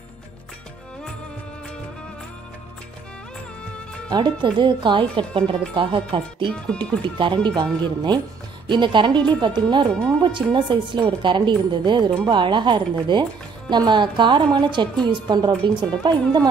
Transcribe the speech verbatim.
அடுத்தது காய் கட் பண்ணுறதுக்காக கத்தி, குட்டி குட்டி கரண்டி வாங்கியிருந்தேன். இந்த கரண்டிலே பார்த்திங்கன்னா ரொம்ப சின்ன சைஸில் ஒரு கரண்டி இருந்தது. அது ரொம்ப அழகாக இருந்தது. நம்ம காரமான சட்னி யூஸ் பண்ணுறோம் அப்படின்னு சொல்கிறப்ப இந்த